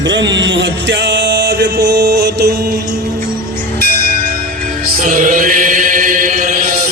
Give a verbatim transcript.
ब्रह्महत्या व्यपोतुम् सर्वे